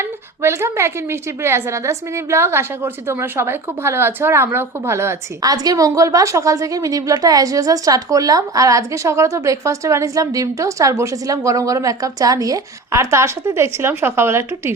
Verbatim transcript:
Welcome back in মিষ্টি ব্রিয়াজ another mini blog. আশা করছি তোমরা সবাই খুব ভালো আছো আর আমরাও খুব ভালো আছি। আজকে মঙ্গলবার সকাল থেকে মিনি ব্লগটা অ্যাজ ইউজুয়াল স্টার্ট করলাম। আর আজকে সকালে তো ব্রেকফাস্টে বানিয়েছিলাম ডিম টোস্ট আর বসেছিলাম গরম গরম এক কাপ চা নিয়ে, আর তার সাথে দেখছিলাম সকালবেলা একটু টিভি।